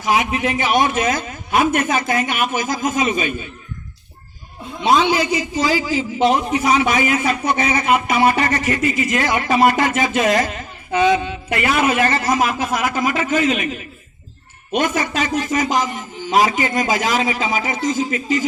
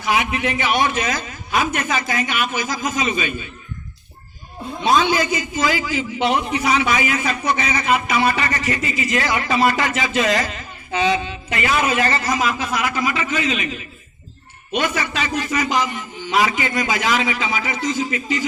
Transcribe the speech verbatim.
खाद भी देंगे और जो है हम जैसा कहेंगे आप वैसा फसल उगाइए। मान लिया कि कोई बहुत किसान भाई है, सबको कहेगा कि आप टमाटर की खेती कीजिए और टमाटर जब जो है तैयार हो जाएगा तो हम आपका सारा टमाटर खरीद लेंगे। हो सकता है कि उस समय मार्केट में बाजार में टमाटर तीस रुपये तीस